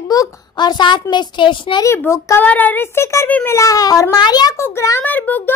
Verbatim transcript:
Book और साथ में स्टेशनरी, बुक कवर और स्टिकर भी मिला है। और मारिया को ग्रामर बुक